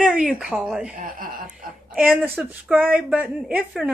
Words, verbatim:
whatever you call it. And the subscribe button if you're not